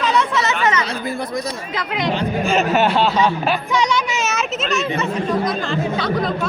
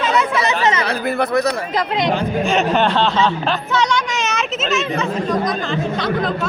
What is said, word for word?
चला चला चला आज बिन बसवायचा ना गपरे चला ना यार किती टाइम बस लवकर ना टाकू नको